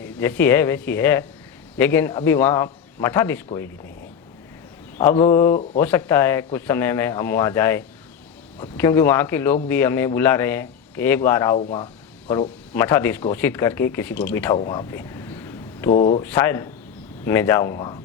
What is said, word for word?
जैसी है वैसी है, लेकिन अभी वहाँ मठाधीश कोई भी नहीं है। अब हो सकता है कुछ समय में हम वहाँ जाए, क्योंकि वहाँ के लोग भी हमें बुला रहे हैं कि एक बार आओ वहाँ और मठाधीश घोषित करके किसी को बिठाओ वहाँ पे, तो शायद मैं जाऊँ वहाँ।